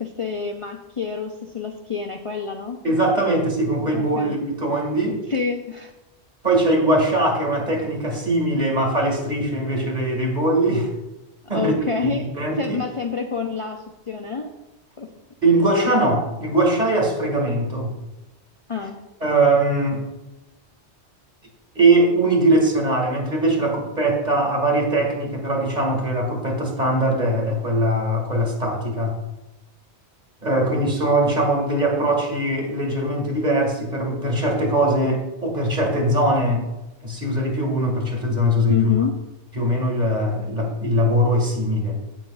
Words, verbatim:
queste macchie rosse sulla schiena, è quella, no? Esattamente, sì, con quei bolli Ok. bitondi. Sì. Poi c'è il gua sha, che è una tecnica simile, ma fa le strisce invece dei, dei bolli, Ok. dei Sem- ma denti. sempre con la suzione? Il gua sha no, il gua sha è a sfregamento. Ah, Ehm, e unidirezionale, mentre invece la coppetta ha varie tecniche, però diciamo che la coppetta standard è, è quella, quella statica. Eh, quindi sono diciamo, degli approcci leggermente diversi per, per certe cose o per certe zone si usa di più uno, per certe zone si usa di più mhm. l'altro. Più o meno il, la- il lavoro è simile.